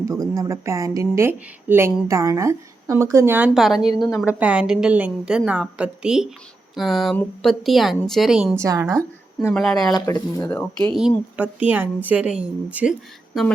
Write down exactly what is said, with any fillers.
പോകുന്നത് നമ്മുടെ പാൻറ്റിൻ്റെ ലെങ്താണ്. നമുക്ക് ഞാൻ പറഞ്ഞിരുന്നു നമ്മുടെ പാൻറ്റിൻ്റെ ലെങ്ത് നാൽപ്പത്തി മുപ്പത്തി അഞ്ചര ഇഞ്ചാണ് നമ്മൾ അടയാളപ്പെടുത്തുന്നത്. ഓക്കെ, ഈ മുപ്പത്തി അഞ്ചര ഇഞ്ച് നമ്മൾ